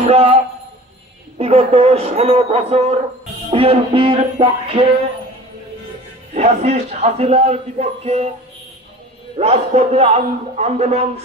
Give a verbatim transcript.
বিগত ষোলো বছর বিএনপির পক্ষে ফ্যাসিস্ট হাসিনার বিপক্ষে রাজপথে আন্দোলন